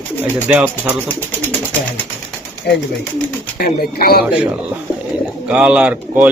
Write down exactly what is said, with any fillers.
আচ্ছা দেও তো সারো তো এই ভাই এই ভাই কালার কালার